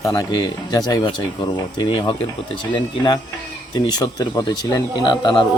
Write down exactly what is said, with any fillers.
তানাকে যাচাই বাছাই করব, তিনি হকের পথে ছিলেন কিনা, তিনি সত্যের পথে ছিলেন কিনা, তানার